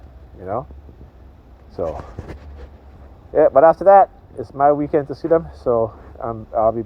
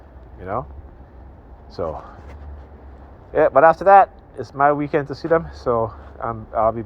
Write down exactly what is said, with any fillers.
you know. So yeah, but after that, it's my weekend to see them. So um, I'll be